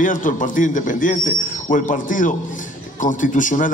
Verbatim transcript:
el Partido Independiente o el Partido Constitucional.